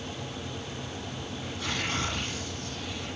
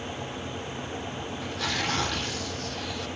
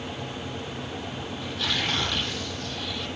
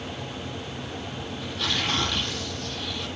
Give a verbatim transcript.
(no speech)